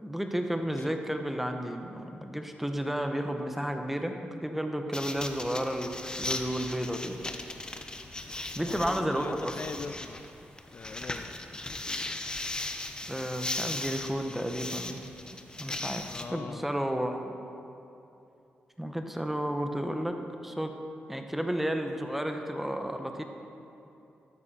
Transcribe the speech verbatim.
ممكن تجيب كلب مش زي الكلب اللي عندي، ما تجيبش دوج ده بياخد مساحة كبيرة، ممكن تجيب كلب من الكلاب اللي هي الصغيرة اللي هو البيضة دي، دي بتبقى عاملة زي القطط أصلا. ايه ده؟ آه، انا آه، مش عارف جريفون تقريبا، مش عارف، ممكن اه تسأله هو ممكن تسأله هو برضه يقولك، بس هو يعني الكلاب اللي هي الصغيرة دي بتبقى لطيفة.